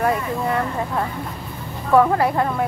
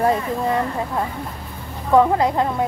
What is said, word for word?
อะไรคืองามแท้ๆกองเท่าไหร่คะทำไม